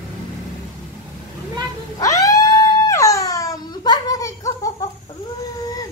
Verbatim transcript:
Ah! Maray ko!